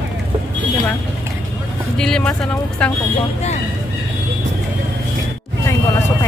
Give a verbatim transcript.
Diba? Hindi lima sa nang uksang po po. Ay, wala so